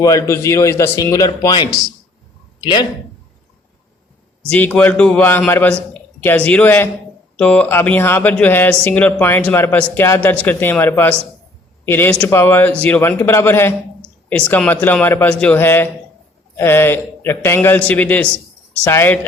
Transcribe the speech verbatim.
equal to zero is the singular points. Clear? z equal to हमारे पास क्या zero है, तो अब यहाँ पर जो है सिंगुलर पॉइंट्स हमारे पास क्या दर्ज करते हैं, हमारे पास ए raise to power zero one के बराबर है। इसका मतलब हमारे पास जो है रेक्टेंगल से विद साइड